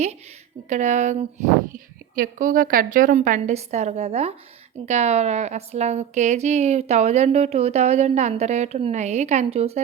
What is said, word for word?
ఇక్కడ ఎక్కువగా ఖర్జూరం పండిస్తారు కదా, ఇంకా అసలు కేజీ థౌజండ్ టూ థౌజండ్ అంత రేటు ఉన్నాయి. కానీ చూసారు